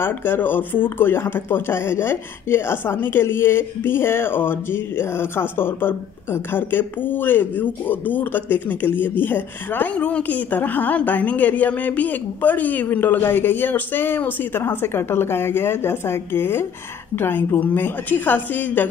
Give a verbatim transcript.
काट कर और फूड को यहाँ तक पहुँचाया जाए। ये आसानी के लिए भी है और जी ख़ास तौर पर घर के पूरे व्यू को दूर तक देखने के लिए भी है। ड्राइंग रूम की तरह डाइनिंग एरिया में भी एक बड़ी विंडो लगाई गई है और सेम उसी तरह से कर्टन लगाया गया है जैसा कि ड्राइंग रूम में। अच्छी खासी जगह